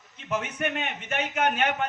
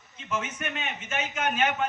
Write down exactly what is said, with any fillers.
कि भविष्य में विधायिका न्यायपालिका